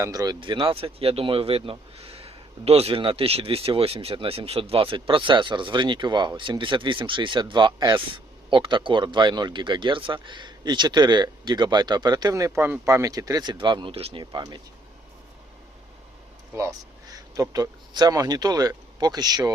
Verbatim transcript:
Android дванадцять, я думаю, видно. Дозвіл на тисяча двісті вісімдесят на сімсот двадцять. Процесор, зверніть увагу, сімдесят вісім шістдесят два ес, Octa-Core два і нуль гігагерца і чотири гігабайта оперативної пам'яті, тридцять два внутрішньої пам'яті. Клас. Тобто, це магнітоли поки що